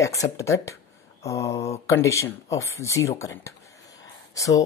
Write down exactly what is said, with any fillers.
accept that uh, condition of zero current. So